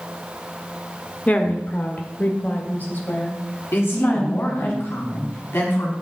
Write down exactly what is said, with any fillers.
Very proud, replied Missus Ware. They seem more uncommon than for